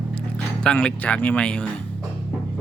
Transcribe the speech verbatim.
ตั้งเล็กฉากนี่ไหม